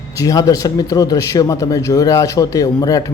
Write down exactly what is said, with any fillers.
જી હા દર્શક મિત્રો, દ્રશ્યોમાં તમે જોઈ રહ્યા છો તે ઉમરેઠ